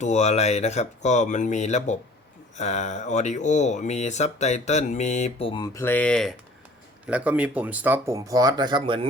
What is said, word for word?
ตัวอะไรนะครับก็มันมีระบบอ่า audio มี subtitle มีปุ่ม play แล้วก็มีปุ่ม stop ปุ่ม pause นะครับเหมือน